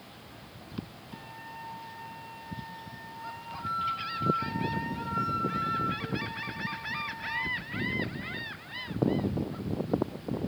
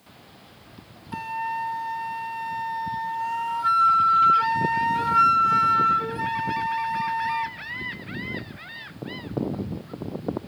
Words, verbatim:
(no speech)